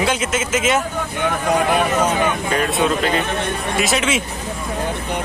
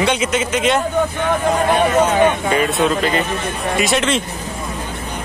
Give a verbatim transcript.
Uncle कितने कितने की है? डेढ़ सौ रुपए की। टी शर्ट भी